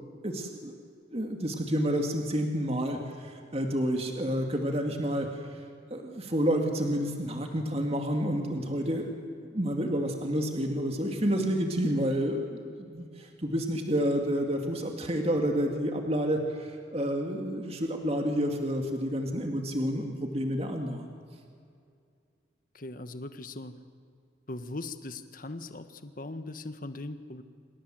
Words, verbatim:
jetzt äh, diskutieren wir das zum zehnten Mal äh, durch. Äh, können wir da nicht mal äh, vorläufig zumindest einen Haken dran machen und, und heute mal über was anderes reden oder so? Ich finde das legitim, weil du bist nicht der, der, der Fußabtreter oder der, die Ablade, äh, Schuldablade hier für, für die ganzen Emotionen und Probleme der anderen. Okay, also wirklich so bewusst Distanz aufzubauen, ein bisschen von den Problemen.